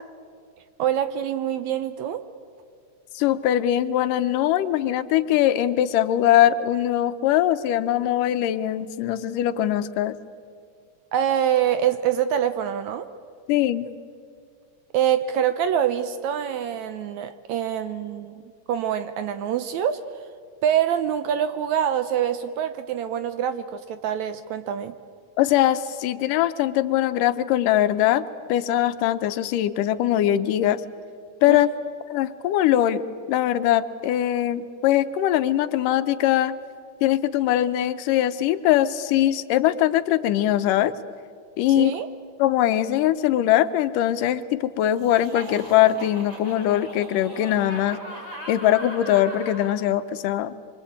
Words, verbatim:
Hola Kelly, muy bien, ¿y tú? Súper bien, Juana. No, imagínate que empecé a jugar un nuevo juego, se llama Mobile Legends. No sé si lo conozcas. Eh, es, es de teléfono, ¿no? Sí. Eh, creo que lo he visto en, en- como en, en anuncios, pero nunca lo he jugado. Se ve súper que tiene buenos gráficos. ¿Qué tal es? Cuéntame. O sea, sí tiene bastante buenos gráficos, la verdad. Pesa bastante, eso sí, pesa como diez gigas. Pero es, bueno, es como LOL, la verdad. Eh, pues es como la misma temática, tienes que tumbar el nexo y así, pero sí es bastante entretenido, ¿sabes? Y ¿Sí? como es en el celular, entonces tipo puedes jugar en cualquier parte y no como LOL, que creo que nada más es para computador porque es demasiado pesado.